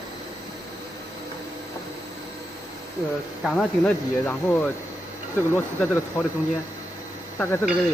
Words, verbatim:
呃，杆上顶了底，然后这个螺丝在这个槽的中间，大概这个位置。